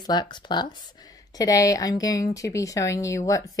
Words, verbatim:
Luxe Plus. Today I'm going to be showing you what